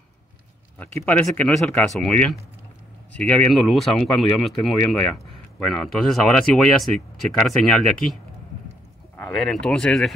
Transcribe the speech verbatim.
Aquí parece que no es el caso. Muy bien. Sigue habiendo luz aun cuando yo me estoy moviendo allá. Bueno, entonces ahora sí voy a checar señal de aquí. A ver, entonces